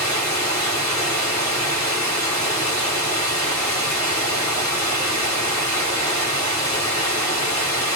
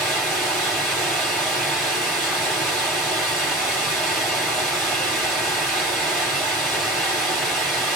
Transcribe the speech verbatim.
(no speech)